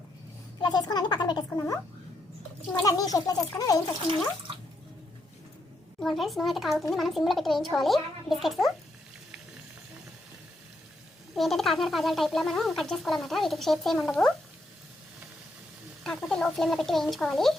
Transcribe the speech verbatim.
ఇలా చేసుకుని అన్ని పక్కన పెట్టేసుకున్నాము. ఇంకోటి అన్ని షేప్లో చేసుకుని వేయించేసుకున్నాము. ఇంకోటి ఫ్రెండ్స్ నూనె అయితే కాగుతుంది, మనం సిమ్లో పెట్టి వేయించుకోవాలి బిస్కెట్స్. ఏంటంటే కాకినాడ కాజాల టైప్లో మనం కట్ చేసుకోవాలన్నమాట, వీటికి షేప్స్ ఏమి ఉండవు, కాకపోతే లో ఫ్లేమ్లో పెట్టి వేయించుకోవాలి.